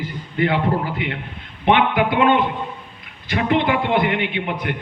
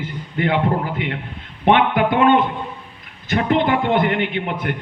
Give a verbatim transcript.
દેહ આપણો નથી એમ પાંચ તત્વનો છઠ્ઠું તત્વ છે એની કિંમત છે